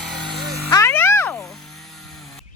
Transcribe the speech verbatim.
I know.